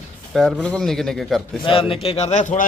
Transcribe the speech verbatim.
ਪੈਰ ਬਿਲਕੁਲ ਨਿੱਕੇ ਨਿੱਕੇ ਕਰਤੇ ਪੈਰ ਨਿੱਕੇ ਕਰਦੇ ਥੋੜਾ